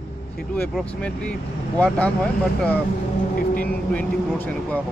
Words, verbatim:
সেইটো এপ্ৰক্সিমেটলি কোৱা টান হয় বাট ফিফটিন টুৱেণ্টি ক্ৰ'ৰ্ছ এনেকুৱা হ'ব